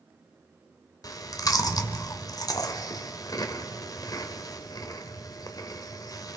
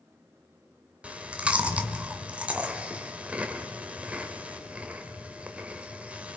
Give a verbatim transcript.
(no speech)